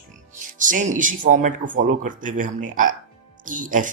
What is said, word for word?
same इसी format को follow करते हुए हमने ई एफ